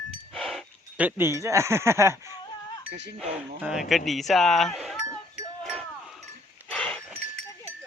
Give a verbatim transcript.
Kết đi ra. Kết đi ra.